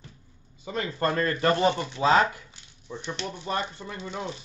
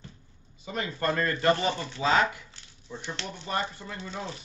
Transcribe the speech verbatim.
Something fun, maybe a double up of black, or triple up of black or something, who knows?